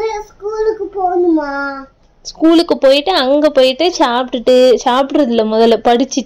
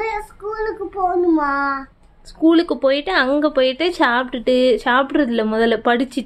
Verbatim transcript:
ஸ்கூலுக்கு போணுமா? ஸ்கூலுக்கு போயிட்டு அங்க போயிட்டு சாப்பிட்டுட்டு சாப்பிடுறதுல முதல்ல படிச்சு